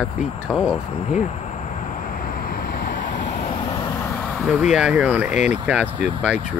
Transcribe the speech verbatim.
Five feet tall from here. You know, we out here on the Anacostia bike trail.